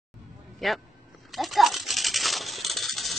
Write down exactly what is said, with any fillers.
Yep. Let's go.